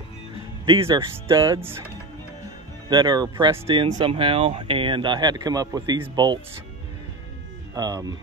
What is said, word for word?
These are studs that are pressed in somehow, and I had to come up with these bolts. Um,